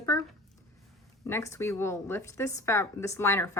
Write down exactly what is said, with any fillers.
Next, we will lift this fab this liner